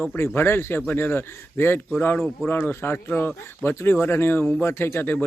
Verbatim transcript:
ચોપડી ભરેલ છે પણ એનો વેદ પુરાણો પુરાણો શાસ્ત્રો બત્રીસ વર્ષની ઉંમર થઈ ત્યાં